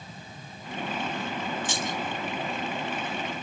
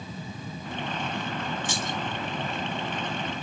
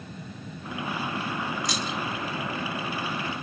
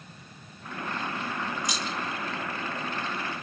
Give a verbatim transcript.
(no speech)